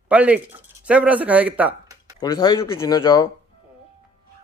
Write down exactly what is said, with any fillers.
빨리 세브란스 가야겠다. 우리 사이좋게 지내자.